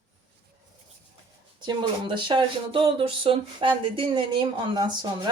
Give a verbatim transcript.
Cimbalım da şarjını doldursun. Ben de dinleneyim. Ondan sonra